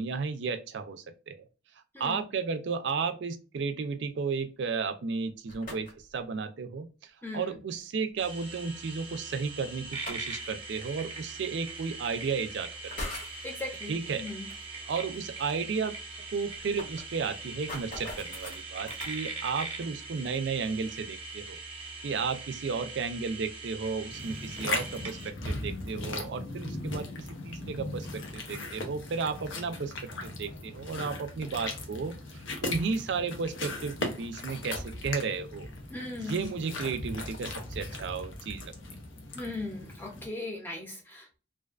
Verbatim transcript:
यहाँ ये अच्छा हो सकते हैं। हुँ, आप क्या करते हो, आप इस क्रिएटिविटी को एक अ, अपनी चीज़ों को एक हिस्सा बनाते हो और हुँ, उससे क्या बोलते हैं, उन चीज़ों को सही करने की कोशिश करते हो और उससे एक कोई आइडिया इज़ाद करते हो, एग्ज़ैक्टली। ठीक है? हुँ, और उस आइडिया को फिर उस पे आती है एक नर्चर करने वाली बात कि आप फिर उसको नए-नए एंगल से देखते हो, कि आप किसी और का एंगल देखते हो, उसमें किसी और का पर्सपेक्टिव देखते हो और फिर उसके बाद किसी तीसरे का पर्सपेक्टिव देखते हो, फिर आप अपना पर्सपेक्टिव देखते हो और आप अपनी बात को उन्हीं सारे पर्सपेक्टिव के बीच में कैसे कह रहे हो। ये हुँ, मुझे क्रिएटिविटी का सबसे अच्छा चीज़ लगती है। हुँ, ओके, नाइस।